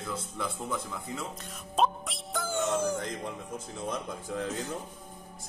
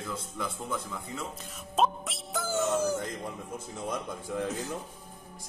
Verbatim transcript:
Los, las tumbas, imagino. ¡Papito! Grabar desde ahí igual mejor, si no bar, para que se vaya viendo.